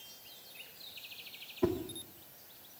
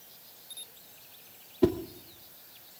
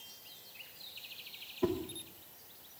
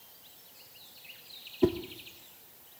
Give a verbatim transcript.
(no speech)